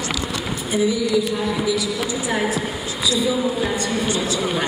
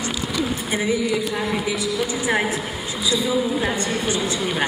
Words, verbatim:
En dan willen jullie graag in deze korte tijd zoveel mogelijk laten zien van wat jullie waren.